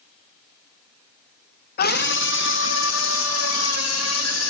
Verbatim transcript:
(no speech)